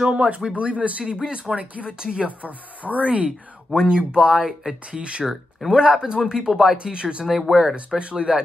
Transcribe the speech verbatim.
so much. We believe in the C D. We just want to give it to you for free when you buy a t-shirt. And what happens when people buy t-shirts and they wear it, especially that